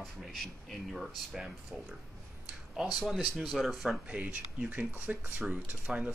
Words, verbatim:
confirmation in your spam folder. Also on this newsletter front page, you can click through to find the